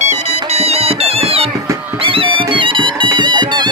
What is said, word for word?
(no speech)